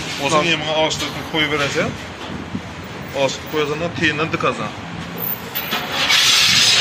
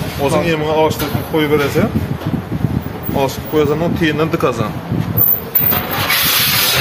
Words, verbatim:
O'zing yemiga og'ishtirib qo'yib berasan. Og'ishtirib qo'yasan, keyindan dikasan.